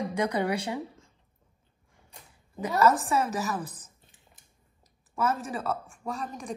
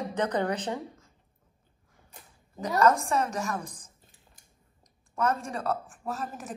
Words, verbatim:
Decoration. The no. outside of the house. What happened to the what happened to the